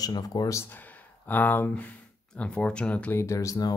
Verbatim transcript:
Of course, um, unfortunately, there's no